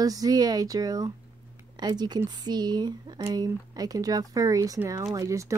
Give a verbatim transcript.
Z I drew. As you can see, I I can draw furries now. I just don't